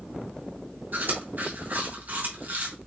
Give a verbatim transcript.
(no speech)